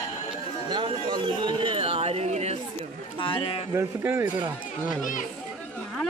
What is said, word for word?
ആരോഗ്യ